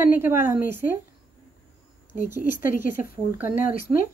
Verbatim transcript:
करने के बाद हमें इसे देखिए इस तरीके से फोल्ड करना है और इसमें